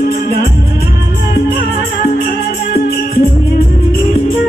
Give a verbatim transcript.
(no speech)